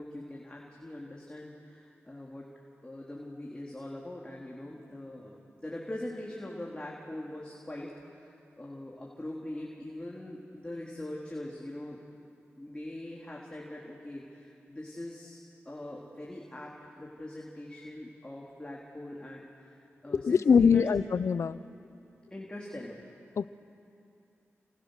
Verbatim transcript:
you can actually understand uh, what uh, the movie is all about. And you know, the, the representation of the black hole was quite uh, appropriate. Even the researchers, you know, they have said that okay, this is a very apt representation of black hole. And uh, Which since movie are you inter- talking about? interstellar.